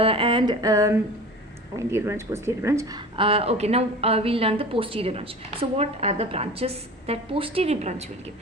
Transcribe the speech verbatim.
uh, and um, anterior branch, posterior branch. Uh, okay, now uh, we'll learn the posterior branch. So what are the branches that posterior branch will give?